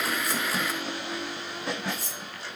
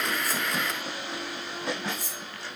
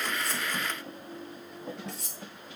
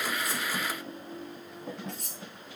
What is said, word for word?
(no speech)